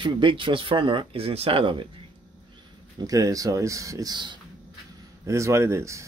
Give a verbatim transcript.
big transformer is inside of it. Okay, so it's it's it is what it is.